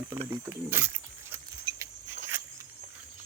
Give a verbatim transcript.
pala dito din.